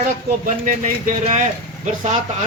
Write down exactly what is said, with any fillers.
सड़क को बनने नहीं दे रहा है। बरसात